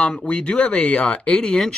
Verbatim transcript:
Um, we do have a uh, eighty inch